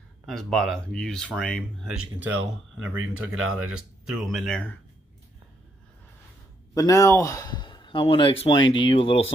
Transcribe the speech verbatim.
I just bought a used frame, as you can tell. I never even took it out. I just threw them in there. But now I want to explain to you a little something.